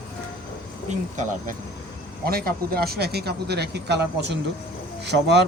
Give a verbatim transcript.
pink colour দেখেন, অনেক আপুদের আসলে এক এক আপুদের এক এক কালার পছন্দ, সবার